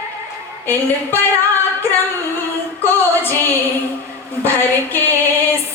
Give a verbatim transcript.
इन पराक्रम को जी भर के